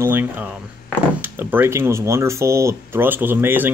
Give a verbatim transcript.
Um, the braking was wonderful, the thrust was amazing.